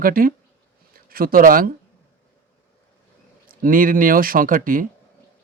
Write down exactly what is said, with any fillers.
সংখ্যাটি। সুতরাং নির্ণেয় সংখ্যাটি